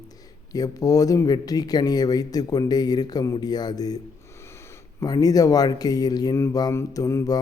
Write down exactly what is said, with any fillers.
எப்போதும் வெற்றிக்கனியை வைத்து கொண்டே இருக்க முடியாது. மனித வாழ்க்கையில் இன்பம், துன்பம்,